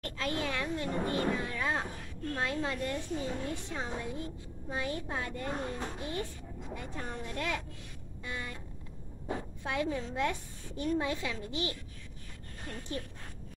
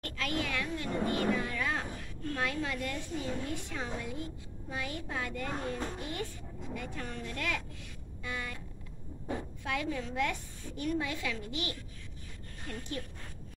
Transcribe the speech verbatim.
I am Venutinara. My mother's name is Shamali. My father's name is Chamara. Uh, five members in my family. Thank you.